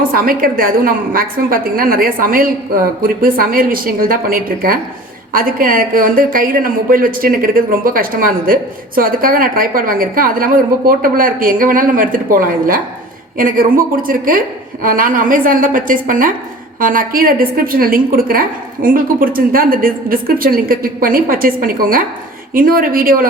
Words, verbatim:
சமைக்கிறது அதுவும் நான் மேக்ஸிமம் பார்த்திங்கன்னா நிறையா சமையல் குறிப்பு சமையல் விஷயங்கள் தான் பண்ணிகிட்ருக்கேன். அதுக்கு எனக்கு வந்து கையில் நான் மொபைல் வச்சுட்டு எனக்கு எடுக்கிறதுக்கு ரொம்ப கஷ்டமாக இருந்தது. ஸோ அதுக்காக நான் ட்ரைபாட் வாங்கியிருக்கேன். அது இல்லாமல் ரொம்ப போர்ட்டபுளாக இருக்குது, எங்கே வேணாலும் நம்ம எடுத்துகிட்டு போகலாம். இதில் எனக்கு ரொம்ப பிடிச்சிருக்கு. நான் அமேசான் தான் பர்ச்சேஸ் பண்ணேன். நான் கீழே டிஸ்கிரிப்ஷனில் லிங்க் கொடுக்குறேன். உங்களுக்கும் பிடிச்சிருந்தா அந்த டிஸ் டிஸ்கிரிப்ஷன் லிங்க்கை கிளிக் பண்ணி பர்ச்சேஸ் பண்ணிக்கோங்க. இன்னொரு வீடியோவில்